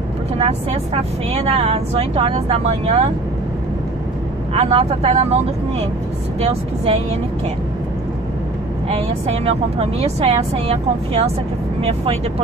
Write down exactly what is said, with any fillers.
Porque na sexta-feira, às oito horas da manhã, a nota tá na mão do cliente. Se Deus quiser e Ele quer. É, esse aí é meu compromisso, essa aí é a confiança que me foi depositada.